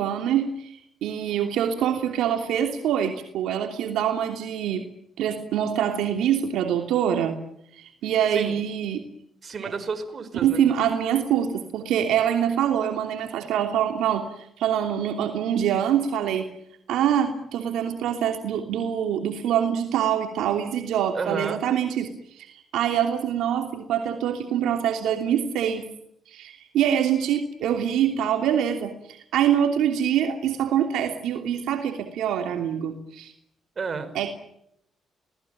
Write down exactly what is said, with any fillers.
E o que eu desconfio que ela fez foi, tipo, ela quis dar uma de mostrar serviço pra doutora, e aí... Sim. Em cima das suas custas, em cima, né? As minhas custas, porque ela ainda falou, eu mandei mensagem pra ela falando, falando, falando um dia antes, falei, ah, tô fazendo os processos do, do, do fulano de tal e tal, Easy Job, uhum. Falei exatamente isso. Aí ela falou assim, nossa, enquanto eu tô aqui com o processo de dois mil e seis. E aí a gente, eu ri e tal, beleza. Aí no outro dia, isso acontece. E, e sabe o que é pior, amigo? É. É